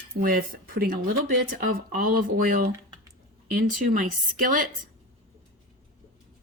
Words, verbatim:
with putting a little bit of olive oil into my skillet.